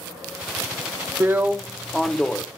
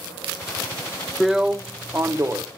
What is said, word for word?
Grill on door.